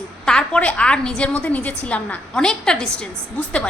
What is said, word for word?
তারপরে আর নিজের মধ্যে নিজে ছিলাম না, অনেকটা ডিস্টেন্স, বুঝতে পারি।